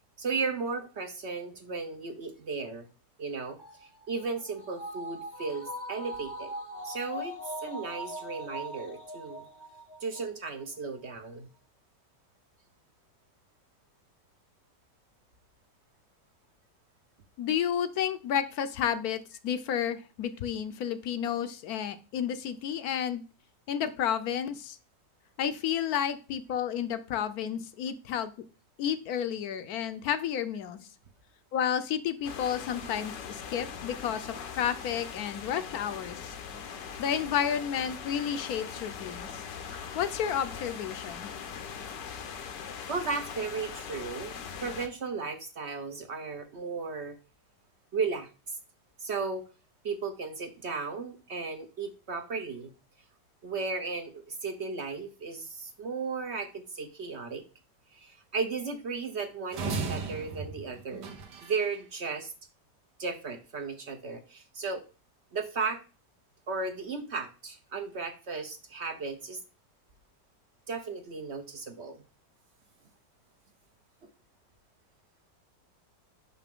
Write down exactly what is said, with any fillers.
So you're more present when you eat there, you know? Even simple food feels elevated. So it's a nice reminder to to sometimes slow down. Do you think breakfast habits differ between Filipinos eh, in the city and in the province? I feel like people in the province eat health, eat earlier and heavier meals, while city people sometimes skip because of traffic and rush hours. The environment really shapes routines. What's your observation? Well, that's very true. Provincial lifestyles are more relaxed. So people can sit down and eat properly, wherein city life is more, I could say, chaotic. I disagree that one is better than the other. They're just different from each other. So the fact or the impact on breakfast habits is definitely noticeable.